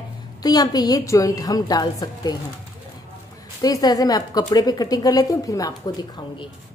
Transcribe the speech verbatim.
तो यहाँ पे ये जॉइंट हम डाल सकते हैं। तो इस तरह से मैं आप कपड़े पे कटिंग कर लेती हूँ, फिर मैं आपको दिखाऊंगी।